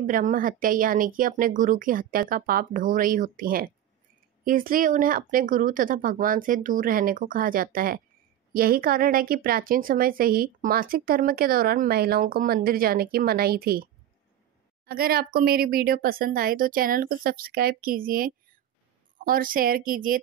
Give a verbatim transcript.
ब्रह्म हत्या यानी कि अपने गुरु की हत्या का पाप ढो रही होती हैं, इसलिए उन्हें अपने गुरु तथा भगवान से दूर रहने को कहा जाता है। यही कारण है कि प्राचीन समय से ही मासिक धर्म के दौरान महिलाओं को मंदिर जाने की मनाही थी। अगर आपको मेरी वीडियो पसंद आए तो चैनल को सब्सक्राइब कीजिए और शेयर कीजिए